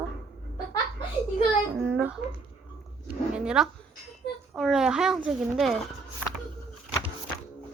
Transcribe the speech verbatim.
이거 아니라 원래 하얀색인데